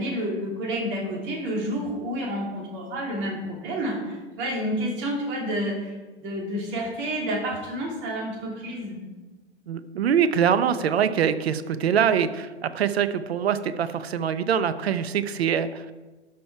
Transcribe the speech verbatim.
Et le le collègue d'à côté le jour où il rencontrera le même problème. Tu vois, il y a une question, tu vois, de de de fierté, d'appartenance à l'entreprise. Mmh, oui, oui, clairement, c'est vrai qu'il y a qu'il y a ce côté-là et après c'est vrai que pour moi, c'était pas forcément évident, mais après je sais que c'est, heu